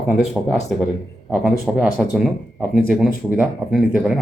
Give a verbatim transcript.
আপনাদের শপে আসতে পারেন। আপনাদের শপে আসার জন্য আপনি যে কোনো সুবিধা আপনি নিতে পারেন।